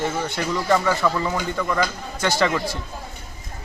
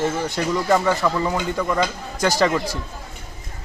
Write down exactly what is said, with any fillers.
সেগুলোকে আমরা সাফল্যমণ্ডিত করার চেষ্টা করছি।